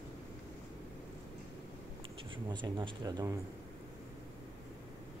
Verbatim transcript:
Ce frumos e nașterea, Domnule!